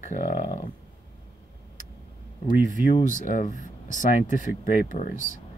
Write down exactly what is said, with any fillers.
uh, reviews of scientific papers.